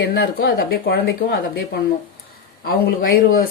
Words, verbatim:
என்ன இருக்கோ அது அப்படியே குழந்தைக்கும் அது அப்படியே பண்ணணும். அவங்களுக்கு வயிறு